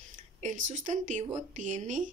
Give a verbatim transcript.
El sustantivo tiene